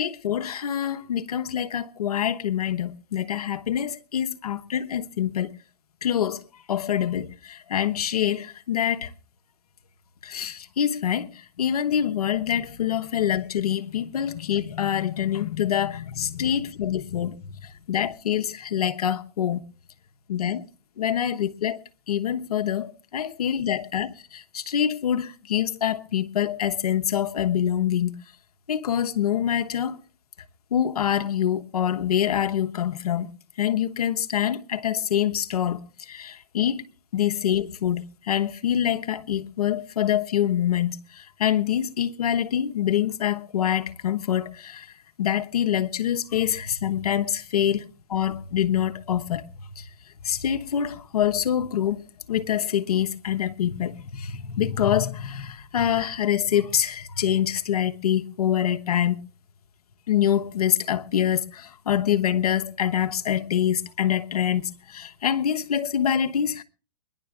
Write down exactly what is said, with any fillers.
Street food uh, becomes like a quiet reminder that a happiness is often a simple, close, affordable, and share that is why even the world that full of a luxury, people keep uh, returning to the street for the food that feels like a home. Then, when I reflect even further, I feel that a street food gives a people a sense of a belonging because no matter who are you or where are you come from, and you can stand at a same stall, eat the same food, and feel like a equal for the few moments. And this equality brings a quiet comfort that the luxury space sometimes fail or did not offer. Street food also grew with the cities and the people because uh, recipes change slightly over a time. New twist appears or the vendors adapts a taste and a trends, and these flexibilities